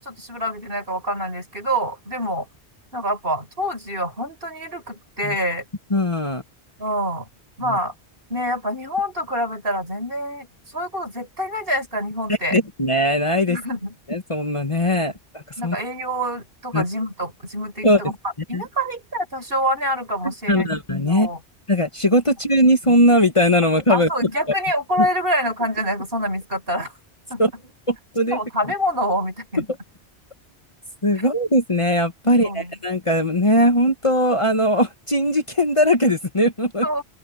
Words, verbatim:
ちょっと調べてないかわかんないんですけど、でも、なんかやっぱ当時は本当に緩くって、うん。うん。まあ、ね、やっぱ日本と比べたら全然、そういうこと絶対ないじゃないですか、日本って。ですね。ないですね。そんなね。なんかそんな、なんか営業とか事務と、事務的とか、そうですまあ田舎にね。行ったら多少はね、あるかもしれなんだないですけろうね。ど、なんか仕事中にそんなみたいなのも多あ、分、そう、逆に怒られるぐらいの感じじゃないですか、そんな見つかったら。そう、本当です。しかも食べ物を、みたいな。すごいですね。やっぱりね。そうなんかね、本当、あの、珍事件だらけですね。もうそう